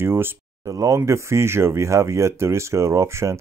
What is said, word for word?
use. The long diffuser, we have yet the risk eruption.